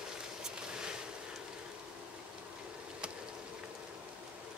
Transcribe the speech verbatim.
(no speech)